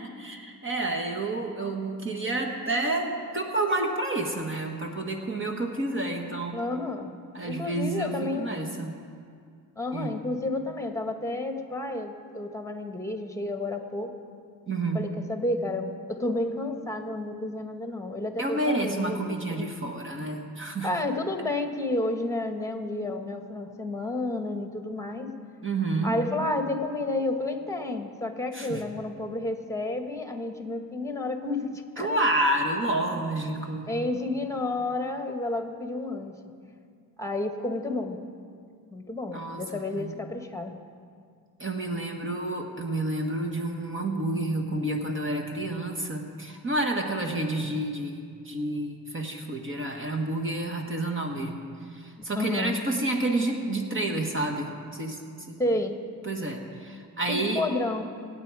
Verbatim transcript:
É, eu, eu queria até ter um formato pra isso, né? Pra poder comer o que eu quiser. Então, Aham. às vezes Inclusive, eu eu fico também. nessa. Aham, Hum. inclusive eu também. Eu tava até, tipo, ah, eu, eu tava na igreja, cheguei agora há pouco. Falei, quer Uhum. saber, cara? Eu tô bem cansada, eu não vou cozinhar nada, não. Ele até Eu falou mereço uma comigo. comidinha de fora, né? Ah, é tudo bem que hoje, né, né, um dia, né, o final de semana e tudo mais. Aí ele falou, Uhum. ah, tem comida aí? Eu falei, tem. Só que é aquilo, né? Quando o pobre recebe, a gente meio que ignora a comida de casa. Claro, lógico. A gente ignora e vai logo pedir um lanche. Aí ficou muito bom, muito bom. Nossa, Dessa vez eles capricharam. eu me lembro, eu me lembro de um hambúrguer que eu comia quando eu era criança. Não era daquelas redes de, de, de fast food, era, era hambúrguer artesanal mesmo. Só que ele era Aham, tipo assim, aqueles de, de trailer, sabe? Não sei se, se- sei. Pois é. Tipo Aí podrão.